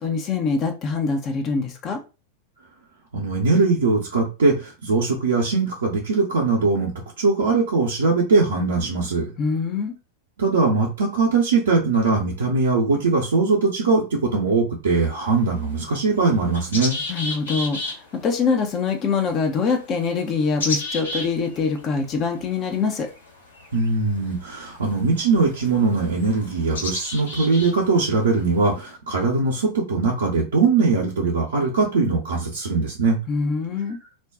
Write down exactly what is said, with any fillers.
本当に生命だって判断されるんですか？あのエネルギーを使って増殖や進化ができるかなどの特徴があるかを調べて判断します。うーん。ただ、全く新しいタイプなら見た目や動きが想像と違うっていうことも多くて判断が難しい場合もありますね。なるほど。私ならその生き物がどうやってエネルギーや物質を取り入れているか一番気になります。うーんあの未知の生き物のエネルギーや物質の取り入れ方を調べるには、体の外と中でどんなやり取りがあるかというのを観察するんですね。うーん。